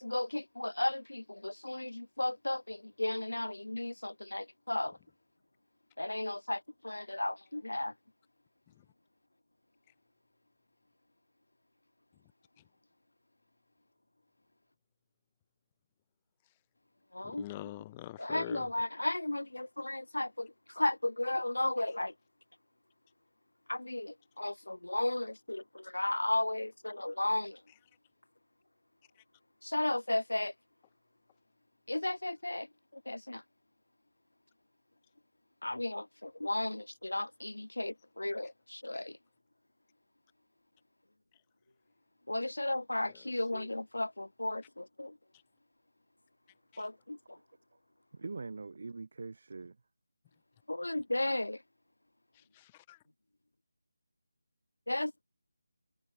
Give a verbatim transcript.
to go kick with other people, but as soon as you fucked up and you down and out and you need something, now you call them. That ain't no type of friend that I want to have. No, not for I real. Like, I ain't really a friend type of type of girl, no way. Like, I be on some loner shit for real. I always been alone. Shut up, Fat Fat. Is that Fat Fat? What's that sound? I be on some loner shit. I'm E B K for real. Shit. Boy, shut up before I kill one of them fucking forces. You ain't no E B K shit. Who is that? That's